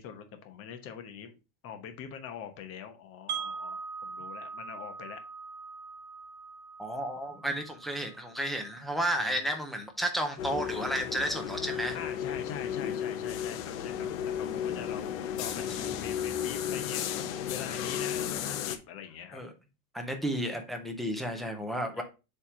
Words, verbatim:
ส่วนลดแต่ผมไม่แน่ใจว่าเดี๋ยวนี้อ๋อเบบี้มันเอาออกไปแล้วอ๋อผมรู้แล้วมันเอาออกไปแล้วอ๋ออันนี้ผมเคยเห็นผมเคยเห็นเพราะว่าไอ้นี่มันเหมือนถ้าจองโต๊ะหรือว่าอะไรจะได้ส่วนลดใช่ไหมใช่ใช่ใช่ใช่ใช่ใช่ครับใช่ครับแล้วก็ผมก็จะลองต่อมันเป็นเป็นบีฟอะไรเงี้ยเวลาอันนี้นะบีฟอะไรเงี้ยเอออันนี้ดีแอปแอปนี้ดีใช่ใช่ผมว่า